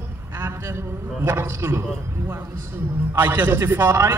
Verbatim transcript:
After who? Water sewer. Water sewer. I testify